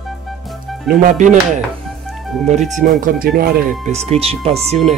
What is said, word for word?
Numai bine, urmăriți-mă în continuare pe Squid și Pasiune.